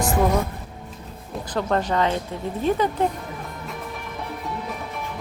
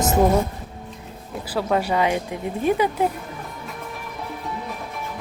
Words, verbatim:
Якщо бажаєте відвідати,